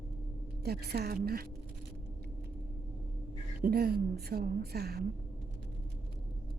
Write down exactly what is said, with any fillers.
จับสามนะหนึ่งสองสาม